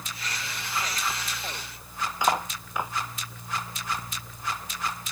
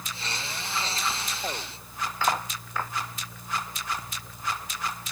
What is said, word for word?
(no speech)